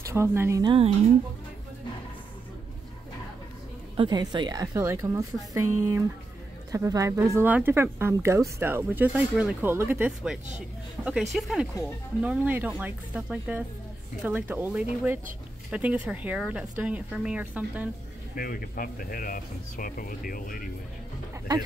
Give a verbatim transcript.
twelve ninety-nine. Okay, so yeah, I feel like almost the same type of vibe. There's a lot of different um, ghosts though, which is like really cool. Look at this witch. She, okay, she's kind of cool. Normally I don't like stuff like this. I feel like the old lady witch, but I think it's her hair that's doing it for me or something. Maybe we could pop the head off and swap it with the old lady witch. I